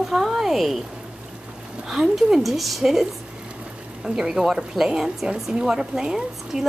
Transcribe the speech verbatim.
Hi, I'm doing dishes. I'm getting ready to go water plants. You want to see me water plants? Do you